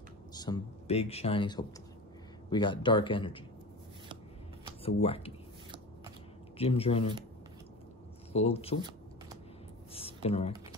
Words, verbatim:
some big shinies, hopefully. We got Dark Energy, Thwackey, Gym Trainer, Floatzel, Spinarak,